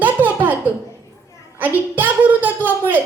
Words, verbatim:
तत्व पाहतो आणि त्या गुरुतत्वामुळे